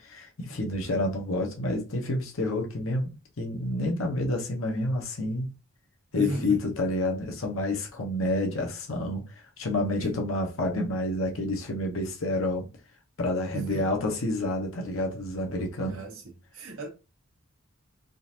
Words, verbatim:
Enfim, no geral não gosto, mas tem filmes de terror que mesmo, que nem dá medo assim, mas mesmo assim, evito, tá ligado? Eu sou mais comédia, ação. Ultimamente eu tô uma vibe mais aqueles filmes besterol pra dar- render alta cisada, tá ligado? Dos americanos. Ah, sim.